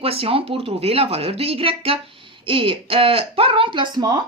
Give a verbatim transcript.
équation pour trouver la valeur de y. Et euh, par remplacement,